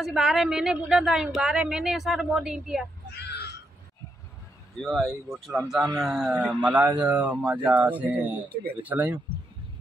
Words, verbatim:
असीं ॿारहें महीने ॿुॾंदा आहियूं, ॿारहें महीने असां वटि ॿोॾ ईंदी आहे। इहो आहे ॻोठ रमज़ान मल्हाए मां जा असीं वेठल आहियूं।